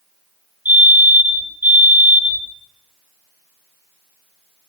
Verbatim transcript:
(no speech)